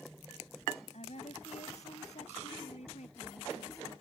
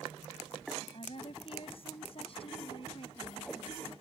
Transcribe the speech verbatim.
I've never created some section where you can